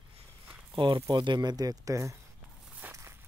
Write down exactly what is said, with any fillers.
और पौधे में देखते हैं।